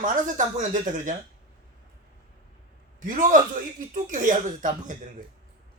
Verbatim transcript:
많아서 단풍이 안 됐다 그러잖아. 비로 가서 잎이 두께가 얇아서 단풍이 되는 거예요.